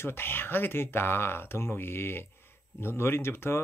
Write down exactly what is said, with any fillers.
주로 다양하게 되어 있다. 등록이 노린지부터